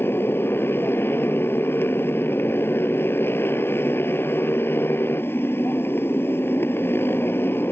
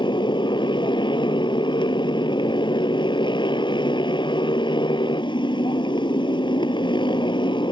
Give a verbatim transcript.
(no speech)